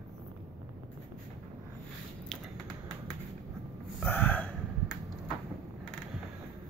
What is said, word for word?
(no speech)